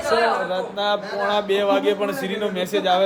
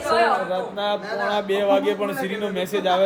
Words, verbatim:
રાતના પોણા બે વાગે પણ સિરીનો મેસેજ આવે